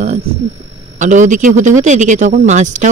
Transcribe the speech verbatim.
আর ওদিকে হতে হতে এদিকে তখন মাছটাও